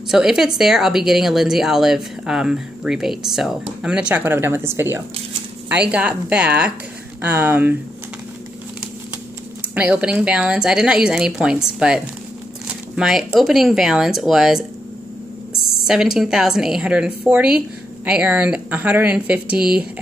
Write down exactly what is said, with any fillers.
So if it's there, I'll be getting a Lindsay Olive um, rebate. So I'm going to check what I've done with this video. I got back um, my opening balance. I did not use any points, but my opening balance was seventeen thousand eight hundred forty. I earned one hundred fifty